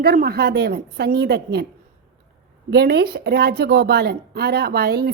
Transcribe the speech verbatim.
ശങ്കർ മഹാദേവൻ സംഗീതജ്ഞൻ. ഗണേഷ് രാജഗോപാലൻ ആരാ? വയലിൻ